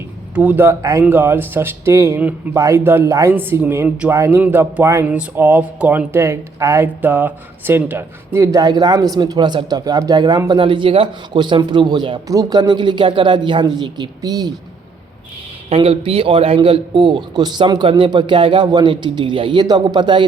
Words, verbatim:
to the angle sustained by the line segment joining the points of contact at the center। ये diagram इसमें थोड़ा सा tough है, आप डायग्राम बना लीजिएगा, क्वेश्चन प्रूव हो जाएगा। प्रूव करने के लिए क्या करा, ध्यान दीजिए कि P एंगल P और एंगल O को सम करने पर क्या आएगा, एक सौ अस्सी डिग्री। ये तो आपको पता है